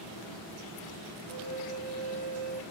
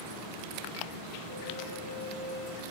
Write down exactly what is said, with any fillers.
(no speech)